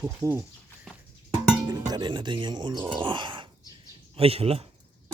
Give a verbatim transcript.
Huhu. Binigtarin natin yung ulo. Ay, hala.